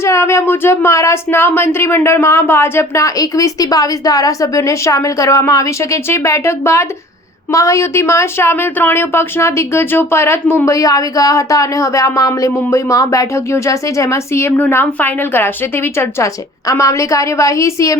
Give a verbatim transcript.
જણાવ્યા મુજબ મહારાષ્ટ્રના મંત્રીમંડળમાં ભાજપના એકવીસ થી બાવીસ ધારાસભ્યોને સામેલ કરવામાં આવી શકે છે। બેઠક બાદ મહાયુતિમાં સામેલ ત્રણેય પક્ષના દિગ્ગજો પરત મુંબઈ આવી ગયા હતા અને હવે આ મામલે મુંબઈમાં બેઠક યોજાશે, જેમાં સીએમનું નામ ફાઇનલ કરાશે તેવી ચર્ચા છે। આ મામલે કાર્યવાહી સીએમ